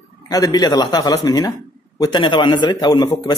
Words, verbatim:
هذه البليه طلعتها خلاص من هنا، والثانيه طبعا نزلت اول ما افك بس